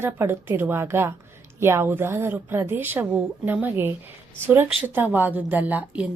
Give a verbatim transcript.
ಪಡುತ್ತಿರುವಾಗ ಯಾವುದಾದರೂ ಪ್ರದೇಶವು ನಮಗೆ ಸುರಕ್ಷಿತವಾದುದಲ್ಲ ಎಂದು